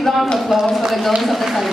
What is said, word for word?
Round of applause for the girls of the